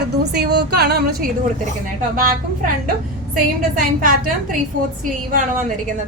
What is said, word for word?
ദൂസി വർക്കാണ് നമ്മൾ ചെയ്ത് കൊടുത്തിരിക്കുന്നത് കേട്ടോ. ബാക്കും ഫ്രണ്ടും same design pattern, three fourth sleeve ആണ് വന്നിരിക്കുന്നത്.